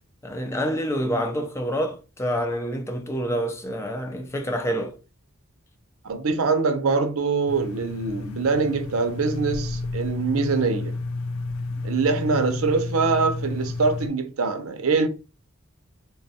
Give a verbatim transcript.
يعني نقلل ويبقى عندهم خبرات عن اللي انت بتقوله ده، بس يعني فكرة حلوة. هتضيف عندك برضو للبلاننج بتاع البيزنس الميزانية اللي احنا هنصرفها في الستارتنج بتاعنا، ايه